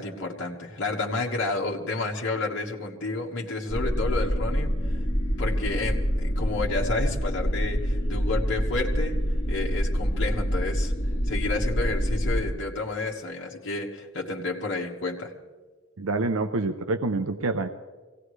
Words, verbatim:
importante. La verdad me agradó demasiado hablar de eso contigo. Me interesó sobre todo lo del running, porque como ya sabes, pasar de, de un golpe fuerte eh, es complejo, entonces seguir haciendo ejercicio de, de otra manera está bien, así que lo tendré por ahí en cuenta. Dale, no, pues yo te recomiendo que arranques